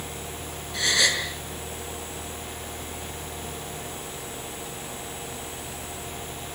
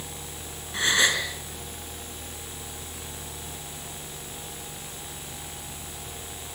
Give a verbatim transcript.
(no speech)